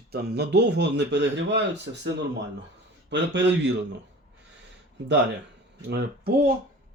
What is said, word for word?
там надовго не перегріваються, все нормально. Перевірено. Далі. По